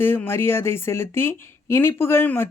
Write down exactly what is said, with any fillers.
மரியாதை செலுத்தி இனிப்புகள் மற்றும்